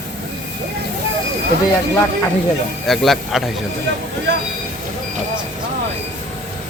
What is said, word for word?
এটা এক লাখ আঠাশ হাজার এক লাখ আঠাশ হাজার আচ্ছা